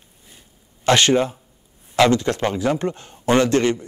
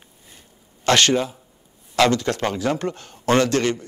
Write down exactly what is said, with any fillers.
H L A A vingt-quatre par exemple, on a dérivé,